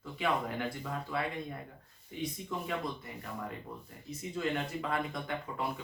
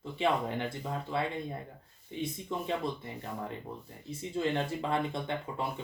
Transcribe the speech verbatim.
तो क्या होगा, एनर्जी बाहर तो आएगा ही आएगा। तो इसी को हम क्या बोलते हैं, गामा रे बोलते हैं। इसी जो एनर्जी बाहर निकलता है फोटोन के